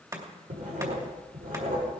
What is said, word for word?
(no speech)